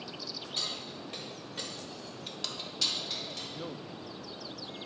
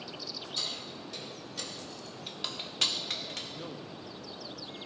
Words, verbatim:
No.